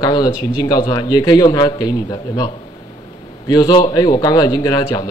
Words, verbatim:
刚刚的情境告诉他，也可以用他给你的，有没有？比如说，哎，我刚刚已经跟他讲了。